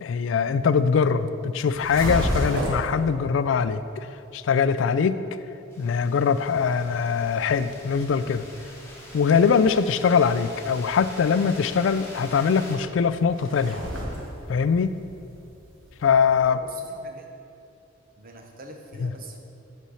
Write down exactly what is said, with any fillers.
هي انت بتجرب، بتشوف حاجة اشتغلت مع حد تجربها عليك، اشتغلت عليك نجرب ح- آه، حلو، نفضل كده. وغالبا مش هتشتغل عليك، او حتى لما تشتغل هتعمل لك مشكلة في نقطة تانية. فاهمني؟ ف بص، في حاجات بنختلف فيها بس